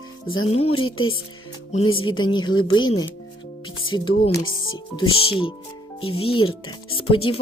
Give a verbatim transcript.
Занурюйтесь у незвідані глибини підсвідомості, душі і вірте, сподівайтеся.